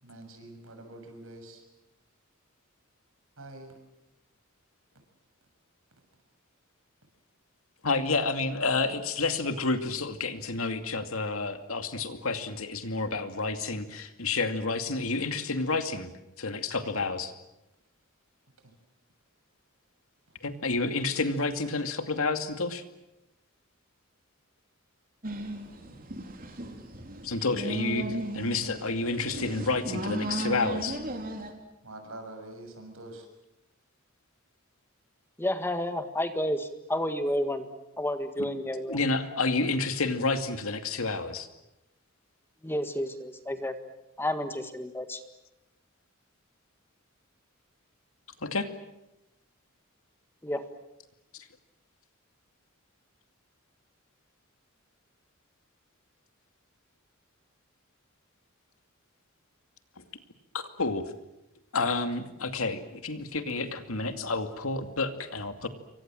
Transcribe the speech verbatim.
Magic. What about you guys? Hi. Uh, yeah, I mean, uh, it's less of a group of sort of getting to know each other, asking sort of questions. It is more about writing and sharing the writing. Are you interested in writing for the next couple of hours? Okay. Okay. Are you interested in writing for the next couple of hours, Santosh? Santosh, are you and Mister, are you interested in writing for the next two hours? మాట్లాడాలి Santosh. Yeah, hi, hi, hi guys. How are you, everyone? How are you doing, everyone? Lina, are you interested in writing for the next two hours? Yes, yes, yes, exactly. I'm interested in that. Okay. Yeah. Cool. Um, okay, if you can give me a couple of minutes, I will pull a book and I'll put